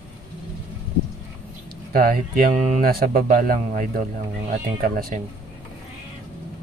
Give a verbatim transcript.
Kahit yung nasa baba lang, idol, ang ating kalasin.